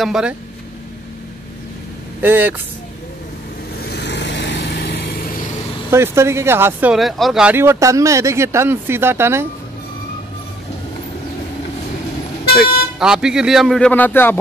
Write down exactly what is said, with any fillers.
Number है x. तो इस तरीके के हादसे हो रहे हैं और गाड़ी वो टन में है, देखिए टन सीधा टन है। आप ही के लिए हम वीडियो बनाते हैं। आप